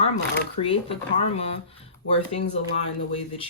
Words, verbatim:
karma or create the karma where things align the way that